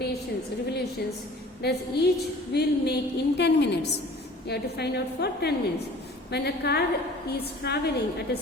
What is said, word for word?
Revolutions does each wheel make in ten minutes? You have to find out for ten minutes. When a car is traveling at a